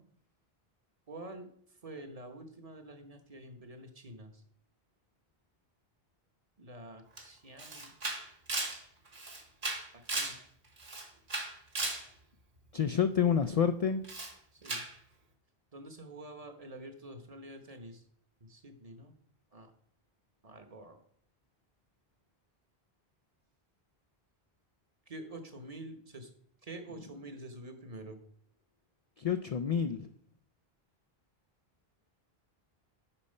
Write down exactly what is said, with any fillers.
¿Cuál fue la última de las dinastías imperiales chinas? La Qian. Che, yo tengo una suerte. Sí. ¿Dónde se jugaba el Abierto de Australia de tenis? En Sydney, ¿no? Ah, Melbourne. ¿Qué ocho mil se, ¿Qué ocho mil se subió primero? ¿Qué ocho mil?